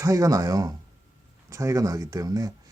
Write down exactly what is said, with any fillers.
차이가 나요. 차이가 나기 때문에